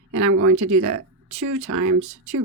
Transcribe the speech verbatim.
And I'm going to do that two times two